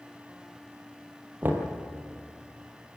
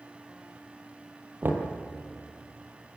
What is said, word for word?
(no speech)